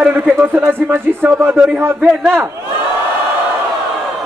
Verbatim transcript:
Quem gostou das rimas de Salvador e Ravena?